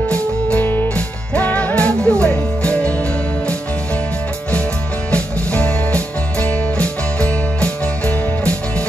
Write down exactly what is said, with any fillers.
Time's a wasting.